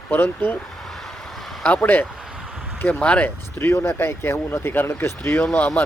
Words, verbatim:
પરંતુ આપણે કે મારે સ્ત્રીઓને કાંઈ કહેવું નથી, કારણ કે સ્ત્રીઓનો આમાં